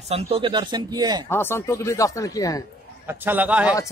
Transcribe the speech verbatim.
संतों के दर्शन किए हैं? हाँ, संतों के भी दर्शन किए हैं। अच्छा लगा है?